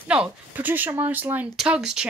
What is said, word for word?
No, Patricia Marceline Tugs channel.